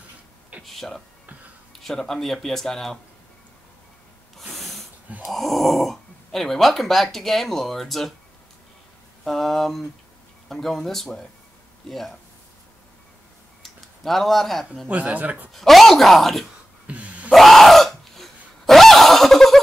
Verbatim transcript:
Shut up. Shut up. I'm the F P S guy now. Oh. Anyway, welcome back to Game Lords. Um, I'm going this way. Yeah. Not a lot happening. What now. Is that? Is that a... Oh God! Ah! Ah!